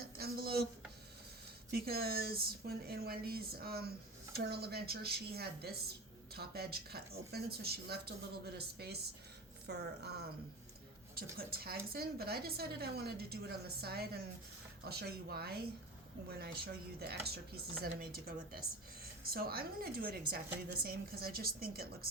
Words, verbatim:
envelope because when in Wendy's um, journal adventure, she had this top edge cut open, so she left a little bit of space for um, to put tags in, but I decided I wanted to do it on the side, and I'll show you why when I show you the extra pieces that I made to go with this. So I'm going to do it exactly the same because I just think it looks